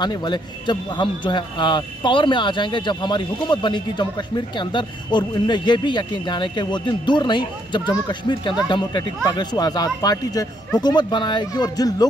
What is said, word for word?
आने वाले जब हम जो है पावर में आ जाएंगे, जब हमारी हुकूमत बनेगी जम्मू कश्मीर के अंदर, और इनमें यह भी यकीन जाना है कि वो दिन दूर नहीं जब जम्मू कश्मीर के अंदर डेमोक्रेटिक प्रोग्रेसिव आज़ाद पार्टी जो है हुकूमत बनाएगी और जिन लोग